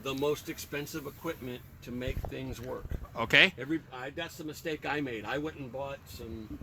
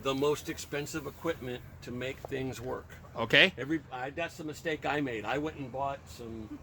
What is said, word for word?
the most expensive equipment to make things work. Okay. Every I, that's the mistake I made. I went and bought some